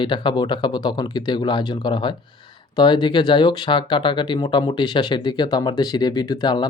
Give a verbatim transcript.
এটা খাবো ওটা খাবো, তখন কিন্তু এগুলো আয়োজন করা হয়। তো এদিকে যাই হোক, শাক কাটাকাটি মোটামুটি শেষের দিকে। তো আমার দেশি ভিডিওতে আনলাম।